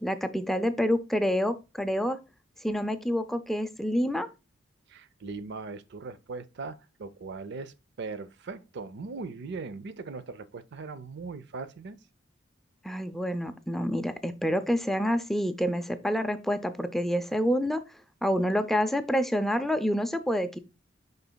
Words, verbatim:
La capital de Perú, creo, creo, si no me equivoco, que es Lima. Lima es tu respuesta, lo cual es perfecto. Muy bien. ¿Viste que nuestras respuestas eran muy fáciles? Ay, bueno, no, mira, espero que sean así y que me sepa la respuesta, porque diez segundos a uno lo que hace es presionarlo y uno se puede equivocar.